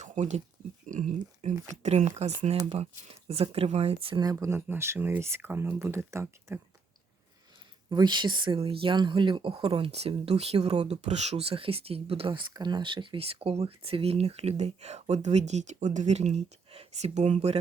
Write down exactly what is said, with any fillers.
надходять підтримка з неба, закривається небо над нашими військами. Буде так і так. Вищі сили, янголів-охоронців, духів роду, прошу, захистіть, будь ласка, наших військових, цивільних людей, одведіть, одверніть ці бомби,